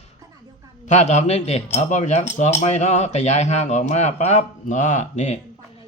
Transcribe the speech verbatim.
ถ้าทำนี่ติเอาบ่เป็นหยังสองไม้เนาะขยายห่างออกมาปั๊บเนาะนี่